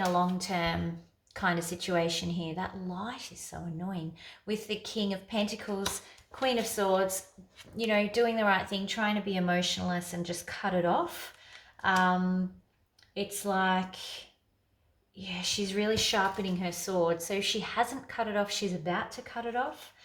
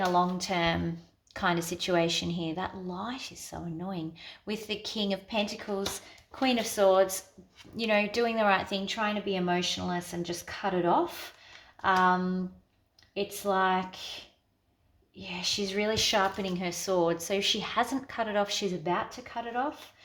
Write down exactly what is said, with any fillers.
a long-term kind of situation here. That light is so annoying. With the King of Pentacles, Queen of Swords, you know, doing the right thing, trying to be emotionless and just cut it off. Um, it's like, yeah, she's really sharpening her sword. So if she hasn't cut it off, she's about to cut it off.